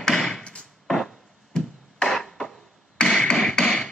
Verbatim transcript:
(no speech)